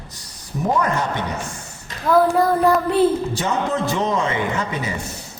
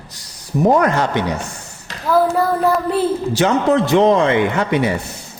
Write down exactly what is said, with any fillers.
More happiness. Oh no, not me. Jump for joy. Happiness.